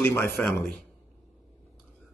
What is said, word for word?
my family.